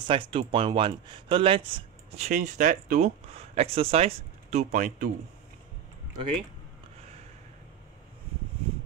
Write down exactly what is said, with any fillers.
exercise two point one. So let's change that to exercise two point two. Okay.